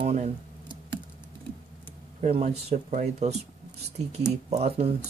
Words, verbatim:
on and pretty much spray those sticky buttons.